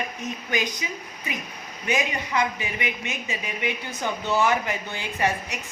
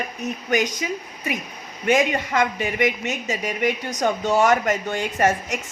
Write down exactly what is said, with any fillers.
equation three, where you have derivative, make the derivatives of dou r by dou x as x